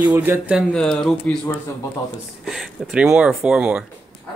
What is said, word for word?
You will get ten uh, rupees worth of batatas. Three more or four more?